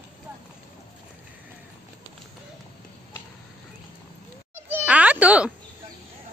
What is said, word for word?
आ तो